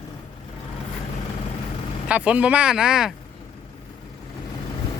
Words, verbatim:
ถ้าฝนบ่มานะ